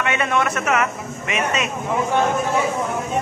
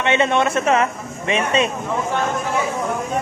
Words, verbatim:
Kailan oras ito ha? twenty.